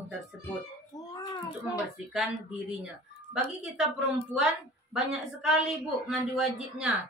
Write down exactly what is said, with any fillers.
tersebut untuk membersihkan dirinya. Bagi kita perempuan banyak sekali Bu mandi wajibnya.